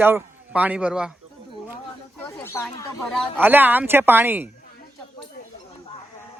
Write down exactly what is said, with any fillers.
પાણી ભરવા અલે આમ છે પાણી